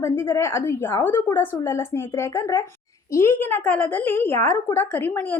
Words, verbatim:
ಬಂದಿದ್ದಾರೆ. ಅದು ಯಾವುದು ಕೂಡ ಸುಳ್ಳಲ್ಲ ಸ್ನೇಹಿತರೆ. ಯಾಕಂದರೆ ಈಗಿನ ಕಾಲದಲ್ಲಿ ಯಾರು ಕೂಡ ಕರಿಮಣಿಯನ್ನು